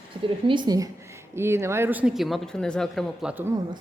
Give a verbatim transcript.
чотирьохмісні і немає рушників, мабуть, вони за окрему плату. Ну, у нас